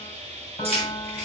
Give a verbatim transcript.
(no speech)